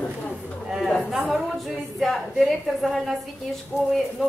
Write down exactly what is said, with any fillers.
Нагороджується директор загальноосвітньої школи